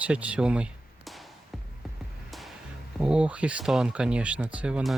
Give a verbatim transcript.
двадцять сьомий. Ох, і стан, звісно, це вона